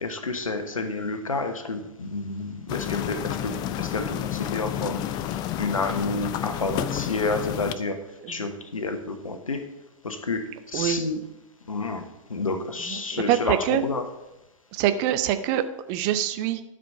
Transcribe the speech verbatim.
Est-ce que c'est bien le cas? Est-ce que est-ce que est-ce qu'elle te considère comme une amie à part entière, c'est-à-dire sur qui elle peut compter? Parce que oui. Mmh, donc c'est en fait, c'est que c'est que c'est que je suis